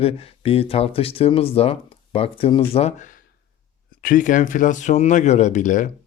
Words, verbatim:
bir tartıştığımızda baktığımızda TÜİK enflasyonuna göre bile